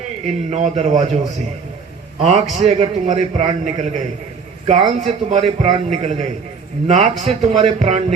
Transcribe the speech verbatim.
इन नौ दरवाजों से। आंख से अगर तुम्हारे प्राण निकल गए, कान से तुम्हारे प्राण निकल गए, नाक से तुम्हारे प्राण